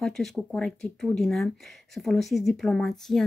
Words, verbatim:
faceți cu corectitudine, să folosiți diplomația